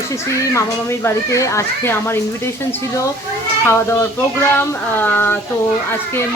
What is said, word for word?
এসেছি মামা মামির বাড়িতে। আজকে আমার ইনভিটেশন ছিল, খাওয়া দাওয়ার প্রোগ্রাম। তো আজকে